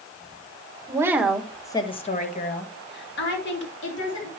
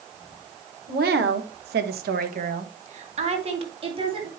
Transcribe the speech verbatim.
Well, said the Story Girl, I think it doesn't